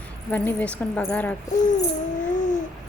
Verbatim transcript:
ఇవన్నీ వేసుకొని బగారాకు